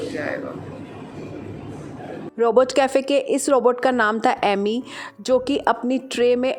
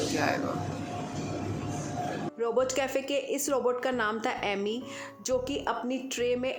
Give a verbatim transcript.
जाएगा। Robot cafe के इस रोबोट का नाम था एमी, जो कि अपनी ट्रे में